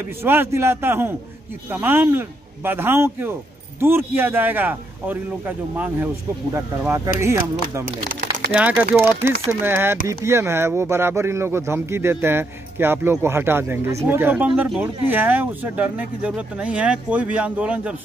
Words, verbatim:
विश्वास दिलाता हूं कि तमाम बाधाओं को दूर किया जाएगा और इन लोग का जो मांग है उसको पूरा करवा कर ही हम लोग दम लेंगे। यहाँ का जो ऑफिस में है बीपीएम है वो बराबर इन लोगों को धमकी देते हैं कि आप लोगों को हटा देंगे। इसमें वो क्या तो बंदर भोड़की है, उससे डरने की जरूरत नहीं है। कोई भी आंदोलन जब